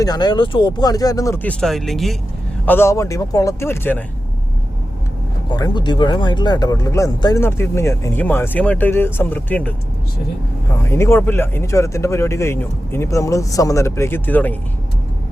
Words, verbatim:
ഞാൻ അയാൾ സ്റ്റോപ്പ് കാണിച്ച് എന്നെ നിർത്തി ഇഷ്ടമായില്ലെങ്കിൽ അത് ആ വണ്ടിയുമ്പോൾ കൊളത്തി വലിച്ചേനെ. കുറേ ബുദ്ധിപരമായിട്ടുള്ള ഇടപെടലുകൾ എന്തായാലും നടത്തിയിട്ടുണ്ട് ഞാൻ. എനിക്ക് മാനസികമായിട്ടൊരു സംതൃപ്തിയുണ്ട്. ശരി, ആ ഇനി കുഴപ്പമില്ല. ഇനി ചുരത്തിൻ്റെ പരിപാടി കഴിഞ്ഞു. ഇനിയിപ്പോൾ നമ്മൾ സമനിരപ്പിലേക്ക് എത്തി തുടങ്ങി.